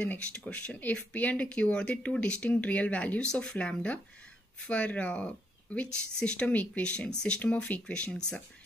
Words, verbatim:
The next question, if P and Q are the two distinct real values of lambda for uh, which system equation, system of equations?